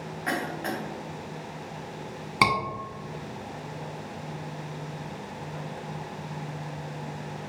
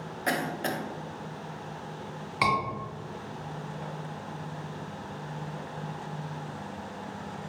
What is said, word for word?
(no speech)